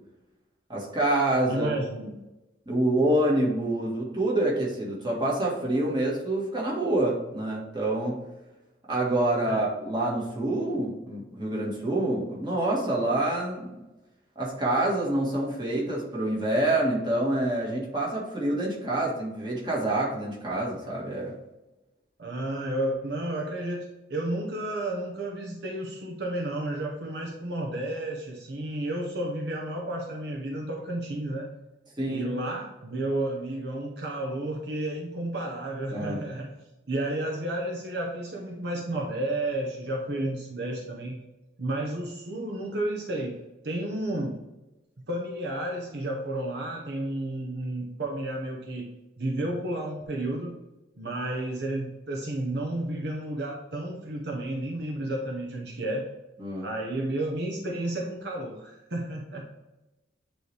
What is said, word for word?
As casas, o ônibus, o tudo é aquecido. Tu só passa frio mesmo se tu ficar na rua, né? Então, agora lá no sul, no Rio Grande do Sul, nossa, lá as casas não são feitas para o inverno, então é, a gente passa frio dentro de casa, tem que viver de casaco dentro de casa, sabe? É, Ah, eu, não, eu acredito. Eu nunca, nunca visitei o sul também, não. Eu já fui mais pro Nordeste, assim. Eu sou vivi a maior parte da minha vida em Tocantins, né? E sim, lá, meu amigo, é um calor que é incomparável. é, E aí as viagens que eu já fiz foi muito mais pro Nordeste, já fui ali no Sudeste também. Mas o Sul nunca visitei. Tem um familiares que já foram lá, tem um, um familiar meu que viveu por lá um período, mas ele, assim, não vivia num lugar tão frio também, nem lembro exatamente onde que é. hum. Aí, meu, minha experiência é com calor.